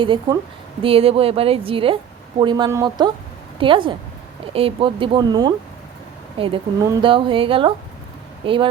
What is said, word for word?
দেখুন দিয়ে দেবো এবারে জিরে পরিমাণ মতো, ঠিক আছে। এরপর দেবো নুন, এই দেখুন নুন দেওয়া হয়ে গেল। এইবার